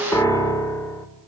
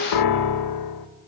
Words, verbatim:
(no speech)